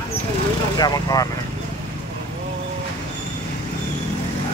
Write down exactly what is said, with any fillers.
แก้วมังกรนะ